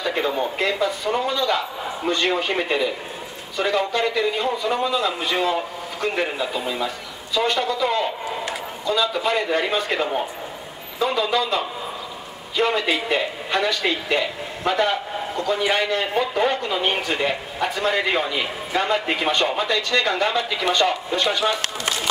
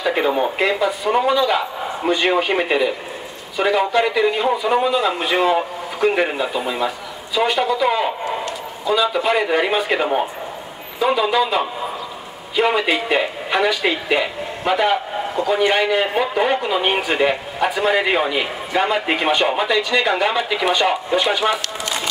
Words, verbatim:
だけども、原発そのものが矛盾を秘めてる、それが置かれている日本そのものが矛盾を含んでるんだと思います。そうしたことをこの後パレードやりますけども、どんどんどんどん広めていって話していって、またここに来年もっと多くの人数で集まれるように頑張っていきましょう。またいちねんかん頑張っていきましょう。よろしくお願いします。